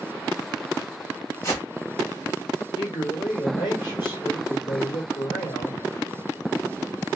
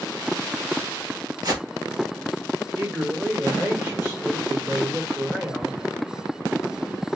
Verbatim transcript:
Eagerly and anxiously did they look around.